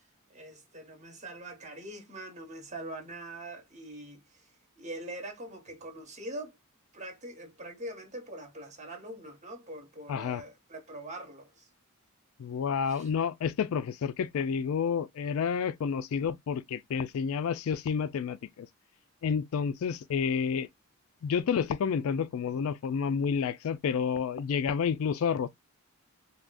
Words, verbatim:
este, no me salva carisma, no me salva nada, y, y él era como que conocido prácti- prácticamente por aplazar alumnos, ¿no? Por, por Ajá. eh, reprobarlos. Wow, no, este profesor que te digo era conocido porque te enseñaba sí o sí matemáticas. Entonces, eh, yo te lo estoy comentando como de una forma muy laxa, pero llegaba incluso a